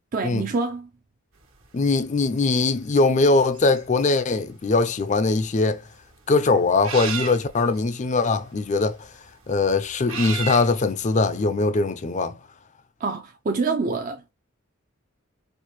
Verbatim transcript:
对，你嗯，说。你你你有没有在国内比较喜欢的一些歌手啊，或者娱乐圈儿的明星啊？你觉得，呃，是你是他的粉丝的，有没有这种情况？哦，我觉得我